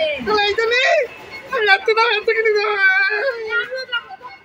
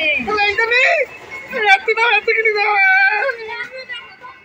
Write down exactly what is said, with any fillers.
Kalau itu nih, lihat tuh, lihat tuh gini tuh.